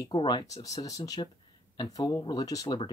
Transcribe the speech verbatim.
equal rights of citizenship and full religious liberty